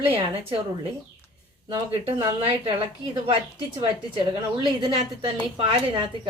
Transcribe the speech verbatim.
ഉള്ളിയാണ്, ചെറുള്ളി നമുക്കിട്ട് നന്നായിട്ട് ഇളക്കി ഇത് വറ്റിച്ച് വറ്റിച്ചെടുക്കണം. ഉള്ളി ഇതിനകത്ത് തന്നെ ഈ പാലിനകത്ത്